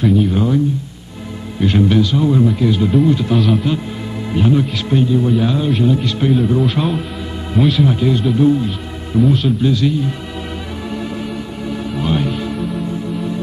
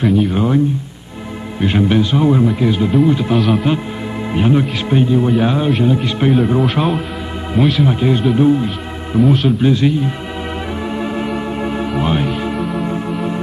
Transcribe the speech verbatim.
un ivrogne, et j'aime bien ça, ouvrir ma caisse de douze de temps en temps. Il y en a qui se payent des voyages, il y en a qui se payent le gros char. Moi, c'est ma caisse de douze. C'est mon seul plaisir. Ouais.